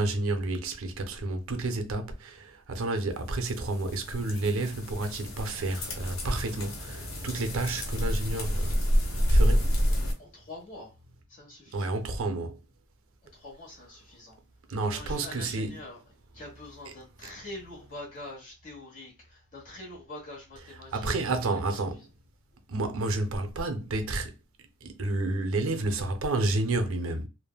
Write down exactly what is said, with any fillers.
L'ingénieur lui explique absolument toutes les étapes. À ton avis, après ces trois mois, est-ce que l'élève ne pourra-t-il pas faire euh, parfaitement toutes les tâches que l'ingénieur ferait? En trois mois, c'est insuffisant. Ouais, en trois mois. En trois mois, c'est insuffisant. Non, je pense que c'est... qui a besoin d'un très lourd bagage théorique, d'un très lourd bagage mathématique. Après, attends, attends. Moi, moi, je ne parle pas d'être... L'élève ne sera pas ingénieur lui-même.